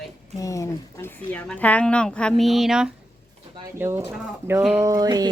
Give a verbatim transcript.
แม่นมันเสียมันทางน้องพามีเนาะโดยโดย